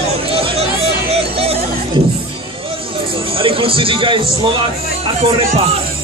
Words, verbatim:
Tady kluci říkají slova jako repa.